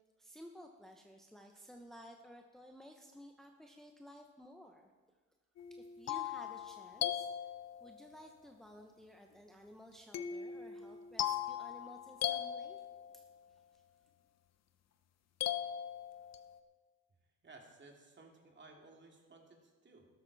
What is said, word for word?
Simple pleasures like sunlight or a toy makes me appreciate life more. If you had a chance, would you like to volunteer at an animal shelter or help rescue animals in some way? Yes, that's something I've always wanted to do.